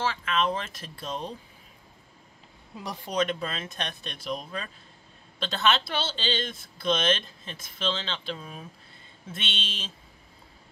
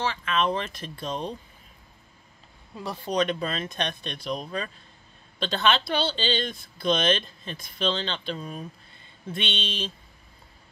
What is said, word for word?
More hour to go before the burn test is over. But the hot throw is good. It's filling up the room. The